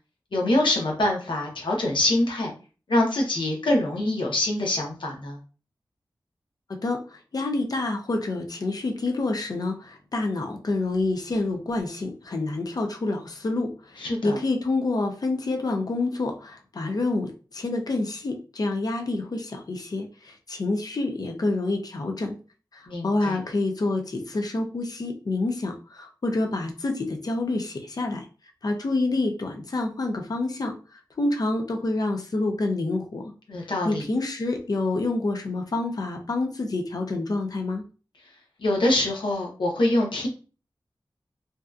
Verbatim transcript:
有没有什么办法调整心态，让自己更容易有新的想法呢？好的，压力大或者情绪低落时呢，大脑更容易陷入惯性，很难跳出老思路。你是的，可以通过分阶段工作，把任务切得更细，这样压力会小一些，情绪也更容易调整。偶尔明白。可以做几次深呼吸、冥想，或者把自己的焦虑写下来，把注意力短暂换个方向，通常都会让思路更灵活。有道理。你平时有用过什么方法帮自己调整状态吗？有的时候我会用听